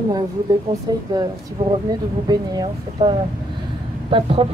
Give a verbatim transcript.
Je vous déconseille, de, si vous revenez, de vous baigner. Hein. C'est pas, pas propre.